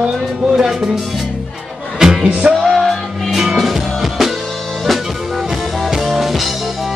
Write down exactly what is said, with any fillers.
Soy pura tristeza y soy